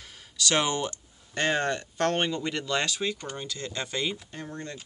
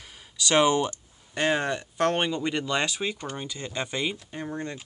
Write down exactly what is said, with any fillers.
So, uh, following what we did last week, we're going to hit F eight, and we're going to